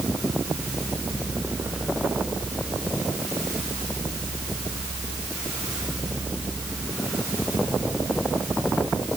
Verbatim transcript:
(no speech)